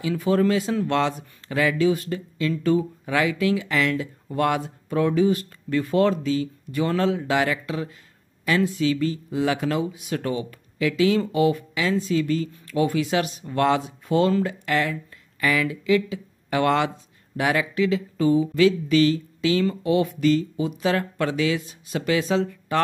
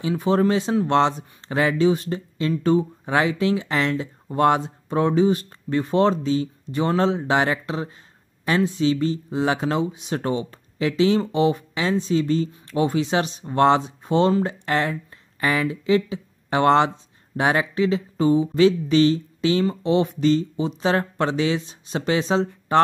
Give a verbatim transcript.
information was reduced into writing and was produced before the Zonal Director N C B Lucknow stop. A team of N C B officers was formed and, and it was directed to with the team of the Uttar Pradesh Special Task